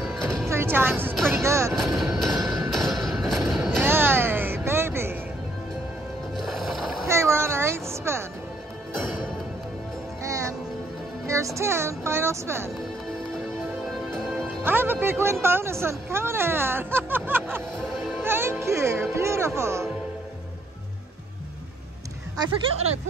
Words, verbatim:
Three times is pretty good. Yay, baby. Okay, we're on our eighth spin. And here's ten, final spin. I have a big win bonus on Conan. Thank you, beautiful. I forget what I put